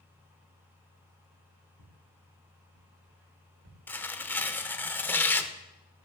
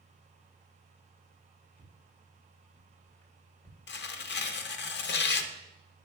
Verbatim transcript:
(no speech)